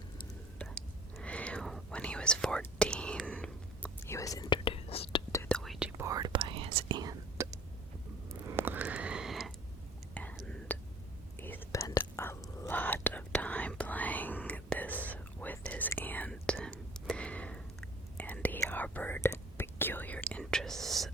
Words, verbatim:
When he was fourteen, he was introduced to the Ouija board by his aunt. And he spent a lot of time playing this with his aunt. And he harbored peculiar interests